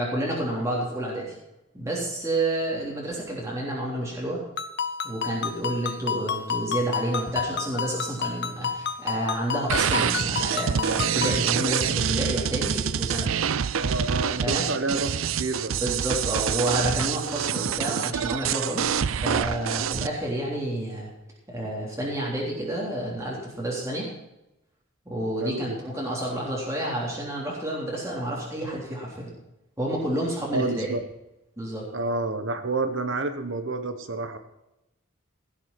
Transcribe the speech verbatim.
كلنا كنا مع بعض في اولى اعدادي، بس المدرسه كانت بتعاملنا معامله مش حلوه، وكانت بتقول انتوا انتوا زياده علينا وبتاع، عشان اصلا المدرسه اصلا كان آه عندها اصلا ابتدائي اعدادي وثانوي. عليها ضغط كتير بالظبط. اه وكانوا في فصل وبتاع عشان هم يخلصوا. في الاخر يعني آه في ثانيه اعدادي كده نقلت في مدرسه ثانيه، ودي كانت ممكن اصعب لحظه شويه، عشان انا رحت بقى المدرسه انا ما اعرفش اي حد فيه حرفيا، وهم كلهم صحاب من ابتدائي. بالظبط. اه ده حوار، ده انا عارف الموضوع ده بصراحة.